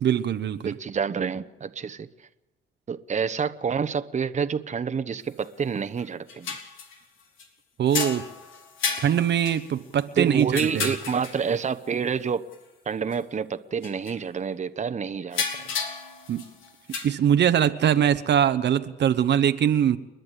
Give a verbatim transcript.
बिल्कुल बिल्कुल। पक्षी जान रहे हैं अच्छे से। तो ऐसा कौन सा पेड़ है जो ठंड में जिसके पत्ते नहीं झड़ते हैं? ओ, ठंड में प- पत्ते सिर्फ नहीं वही झड़ते हैं। एकमात्र ऐसा पेड़ है जो ठंड में अपने पत्ते नहीं झड़ने देता है, नहीं झाड़ता है। इस मुझे ऐसा लगता है मैं इसका गलत उत्तर दूंगा, लेकिन